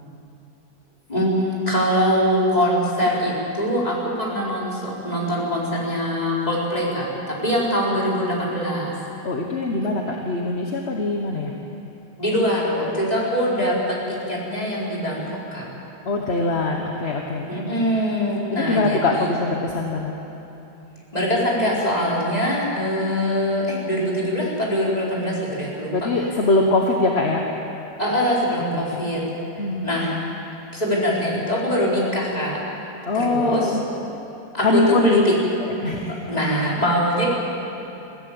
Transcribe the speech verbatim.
Mmm, kalau konser itu aku pernah nonso nonton konsernya Coldplay, Kak, tapi yang tahun dua ribu delapan belas. Oh, itu yang di mana, Kak? Di Indonesia atau di mana ya? Di luar, waktu itu aku dapet tiketnya yang di Bangkok, Kak. Oh, Thailand. Oke oke oke. Mhm, Itu nah gimana tuh, Kak, kok bisa gitu. berkesan banget? Berkesan, Kak, soalnya, eee, eh dua ribu tujuh belas apa dua ribu delapan belas gitu deh, aku lupa. Berarti sebelum Covid ya, Kak, ya? Heeh, sebelum Covid. Nah, Mhm. sebenarnya itu aku baru nikah, Kak. Terus Oh, aku tuh honeymoon beli tik gitu ya? nah, maunya